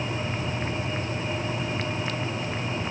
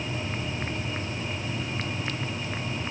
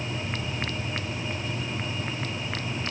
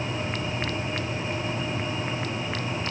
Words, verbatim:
(no speech)